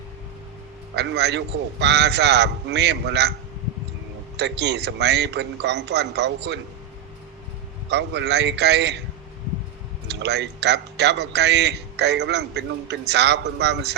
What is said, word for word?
อันว่าอยู่โคกปลาสาบเมมหมดละตะกี้สมัยเพิ่นกองฟ้อนเผาขึ้นเขาเป็นไล่ไก่ไล่กับจับเอาไก่ไก่กำลังเป็นนุ่มเป็นสาวเพิ่นว่ามัน